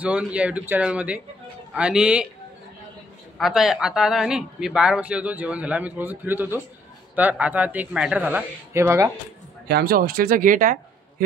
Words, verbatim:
Zone या YouTube चॅनलमध्ये. आणि आता आता आता आणि मी बाहेर बसले होतो, जेवण झाला, मी थोडंसं फिरत होतो, तर आता ते एक मॅटर झाला. हे बघा, हे आमच्या हॉस्टेलचं गेट आहे.